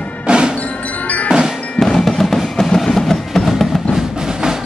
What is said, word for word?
(no speech)